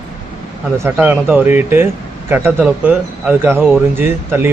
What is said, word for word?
அந்த சட்ட கணத்தை உருவிட்டு கட்டத்தளப்பு அதுக்காக உறிஞ்சி தள்ளி